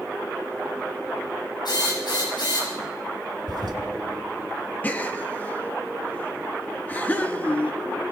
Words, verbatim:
(no speech)